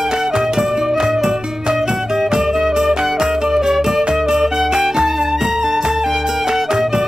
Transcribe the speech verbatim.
(no speech)